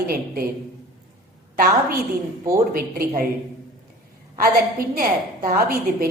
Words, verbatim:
பதினெட்டு. தாவீதின் போர் வெற்றிகள். அதன் பின்னர் தாவீது